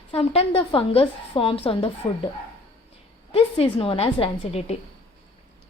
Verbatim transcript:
Sometimes the fungus forms on the food. This is known as rancidity.